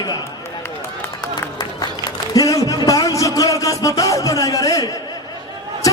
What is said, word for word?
ये लोग पाँच सौ करोड़ का अस्पताल बनाएगा रे।